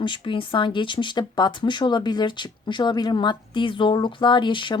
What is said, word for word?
yapmış bir insan. Geçmişte batmış olabilir, çıkmış olabilir, maddi zorluklar yaşamış